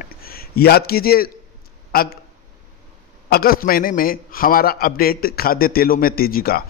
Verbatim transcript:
याद कीजिए अग, अगस्त महीने में हमारा अपडेट खाद्य तेलों में तेजी का,